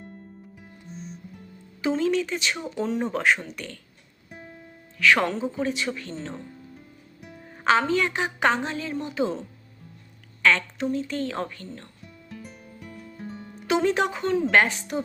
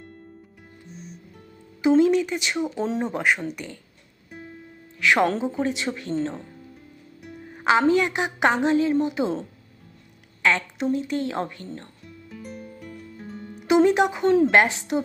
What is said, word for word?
তুমি মেতেছ অন্য বসন্তে, সঙ্গ করেছ ভিন্ন। আমি একা কাঙালের মতো এক তুমিতেই অভিন্ন। তুমি তখন ব্যস্ত